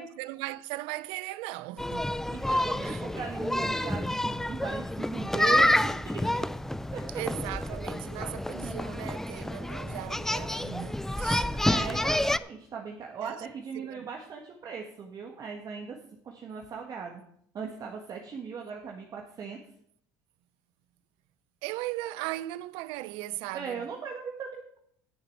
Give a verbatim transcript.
Você não vai, você não vai querer, não. Exatamente. Nossa, muito tá bem caro. Até que diminuiu bastante o preço, viu? Mas ainda assim continua salgado. Antes estava sete mil, agora tá mil e quatrocentos. Eu ainda, ainda não pagaria, sabe? É, eu não pagaria também.